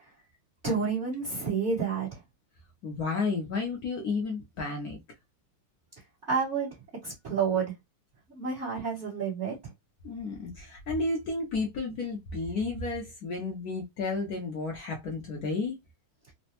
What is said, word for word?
Don't even say that. Why? Why would you even panic? I would explode. My heart has a limit. Hmm. And do you think people will believe us when we tell them what happened today?